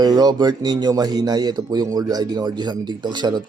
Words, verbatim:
Robert Nino Mahinay, ito po yung order I D ng order sa aming TikTok. Shoutout